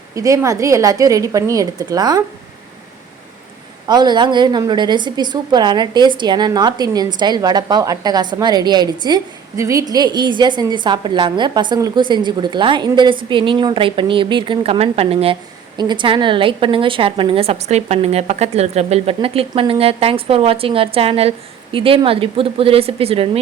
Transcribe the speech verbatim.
இதே மாதிரி எல்லாத்தையும் ரெடி பண்ணி எடுத்துக்கலாம். அவ்வளோதாங்க, நம்மளோட ரெசிபி சூப்பரான டேஸ்டியான நார்த் இந்தியன் ஸ்டைல் வடைப்பாவ் அட்டகாசமாக ரெடி ஆகிடுச்சு. இது வீட்டிலே ஈஸியாக செஞ்சு சாப்பிடலாங்க, பசங்களுக்கும் செஞ்சு கொடுக்கலாம். இந்த ரெசிபியை நீங்களும் ட்ரை பண்ணி எப்படி இருக்குன்னு கமெண்ட் பண்ணுங்கள். எங்கள் சேனலை லைக் பண்ணுங்கள், ஷேர் பண்ணுங்கள், சப்ஸ்கிரைப் பண்ணுங்கள், பக்கத்தில் இருக்கிற பெல் பட்டனை கிளிக் பண்ணுங்கள். தேங்க்ஸ் ஃபார் வாட்சிங் அவர் சேனல். இதே மாதிரி புது புது ரெசிபிஸுடன்